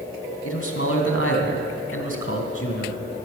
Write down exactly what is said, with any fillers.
It was smaller than either, and was called Juno.